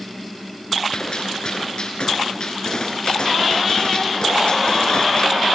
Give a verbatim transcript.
(no speech)